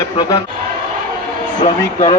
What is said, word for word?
প্রধান শ্রমিক